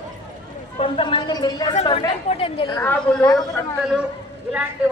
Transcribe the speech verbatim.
కొంతమంది మిల్లెట్స్ రాగులు, సత్తలు ఇలాంటి